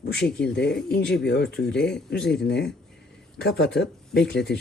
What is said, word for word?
Bu şekilde ince bir örtüyle üzerine kapatıp bekleteceğim.